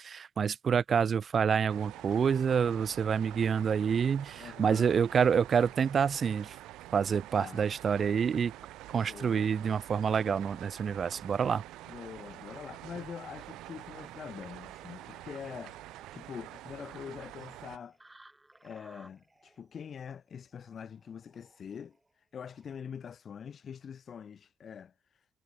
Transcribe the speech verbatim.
Mas por acaso eu falhar em alguma coisa, você vai me guiando aí. Mas eu, eu quero, eu quero tentar, sim, fazer parte da história aí e Boa, construir de uma forma legal no- nesse universo. Bora lá. boa, bora lá. Mas eu acho que isso vai se dar bem, assim, porque é, tipo, a primeira coisa é pensar, é, tipo, quem é esse personagem que você quer ser. Eu acho que tem limitações, restrições, é.